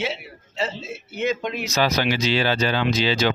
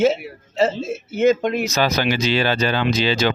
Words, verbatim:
ये ये पड़ी सात संगत जी है, राजा राम जी है जो